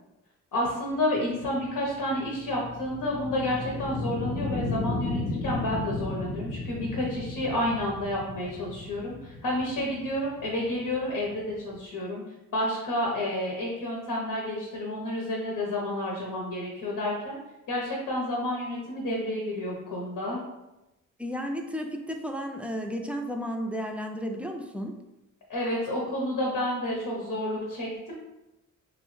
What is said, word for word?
Aslında insan birkaç tane iş yaptığında bunda gerçekten zorlanıyor ve zaman yönetirken ben de zorlanıyorum. Çünkü birkaç işi aynı anda yapmaya çalışıyorum. Hem işe gidiyorum, eve geliyorum, evde de çalışıyorum. Başka eee, ek yöntemler geliştirip onlar üzerine de zaman harcamam gerekiyor derken gerçekten zaman yönetimi devreye giriyor bu konuda. Yani trafikte falan e, geçen zamanı değerlendirebiliyor musun? Evet, o konuda ben de çok zorluk çektim.